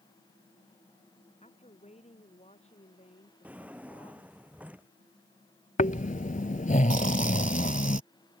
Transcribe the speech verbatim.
After waiting and watching in vain for